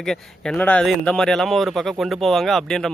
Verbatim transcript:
என்னடா இது இந்த மாதிரி எல்லாமே ஒரு பக்கம் கொண்டு போவாங்க அப்படின்ற